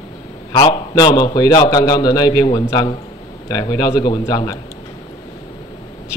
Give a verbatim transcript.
好，那我们回到刚刚的那一篇文章，来回到这个文章来。